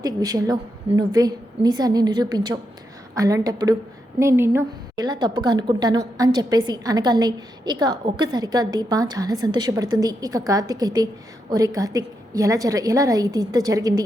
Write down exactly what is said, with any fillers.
కార్తీక్ విషయంలో నువ్వే నిజాన్ని నిరూపించావు. అలాంటప్పుడు నేను నిన్ను ఎలా తప్పుగా అనుకుంటాను అని చెప్పేసి అనగానే ఇక ఒక్కసారిగా దీప చాలా సంతోషపడుతుంది. ఇక కార్తీక్ అయితే, ఒరే కార్తీక్, ఎలా జర ఎలా రా ఇది ఇంత జరిగింది